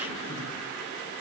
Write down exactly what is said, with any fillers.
(no speech)